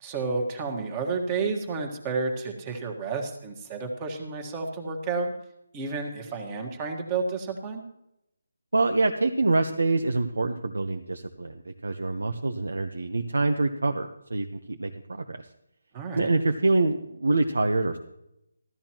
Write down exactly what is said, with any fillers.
So tell me, are there days when it's better to take a rest instead of pushing myself to work out, even if I am trying to build discipline? Well, yeah, taking rest days is important for building discipline because your muscles and energy need time to recover so you can keep making progress. All And right. and if you're feeling really tired or